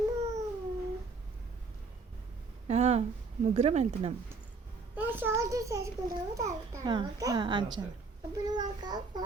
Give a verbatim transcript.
ముగ్గురం వెళ్తున్నాం. అచ్చా